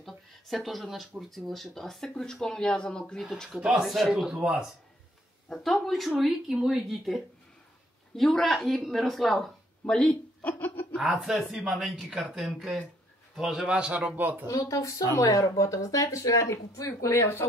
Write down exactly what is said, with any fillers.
Все теж на шкурці вишито. А це крючком в'язано, квіточка. А все тут у вас? А то мій чоловік і мої діти. Юра і Мирослав. Малі. А це ці маленькі картинки? Теж ваша робота? Ну, то все моя робота. Ви знаєте, що я не купую, коли я все